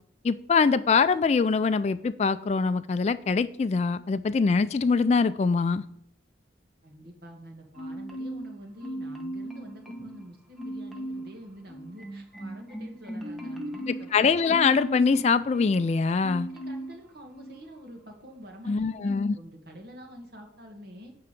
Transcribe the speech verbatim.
இப்ப அந்த பாரம்பரிய உணவ நம்ம எப்படி பார்க்குறோம்? நமக்கு அதெல்லாம் கிடைக்குதா? அத பத்தி நெனச்சுட்டு மட்டும் தான் இருக்கோமா? கண்டிப்பாங்க. அந்த பாரம்பரிய உணவு வந்து நான் அங்கருந்து வந்ததுக்கப்புறம் அந்த முஸ்லீம் பிரியாணிங்கிறதே வந்து நான் வந்து மறந்துட்டேன்னு சொல்லலாங்க. அங்க இந்த வந்ததுக்கப்புறம் தான் கடையிலலாம் ஆர்டர் பண்ணி சாப்பிடுவீங்க இல்லையா? எனக்கு அந்த அளவுக்கு அவங்க செய்ற ஒரு பக்குவம் வரமாட்டேங்குது. ம். இப்போ இந்த கடையிலலாம் வாங்கி சாப்பிட்டாலுமே